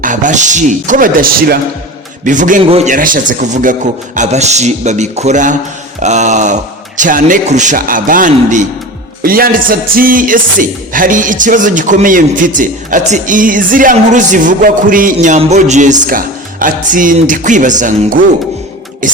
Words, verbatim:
abashi ko badashira bivuge ngo yarashatse kuvuga ko abashi babikora uh, cyane kurusha abandi. Yanditse ati ese hari ikibazo gikomeye mfite, ati iziriya nkuru zivugwa kuri Nyambo Jessica, ati ndi kwibaza ngo